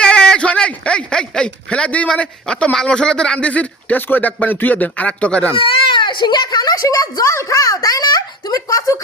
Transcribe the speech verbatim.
ফেলা দিই মানে অত মাল মশলাতে রান্ধিছিস টেস্ট করে দেখ মানে তুই দে আর এক তরকারি রান সিঙ্গা খানা সিঙ্গা জল খাও তাই না তুমি কচু